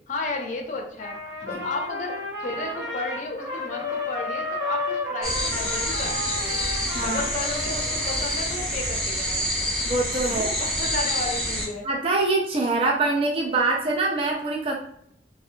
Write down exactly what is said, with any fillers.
हाँ यार, ये तो अच्छा है। तो आप अगर जगह को पढ़ लिए, उसके मन को पढ़ लिए, तो आप उस प्राइस को डबल भी कर सकते हो। हाँ, अगर करो कि उसको पसंद है तो वो पे करके जाएगा। वो तो तो है। वो पसंद आने वाली चीज है। पता है, ये चेहरा पढ़ने की बात से ना मैं पूरी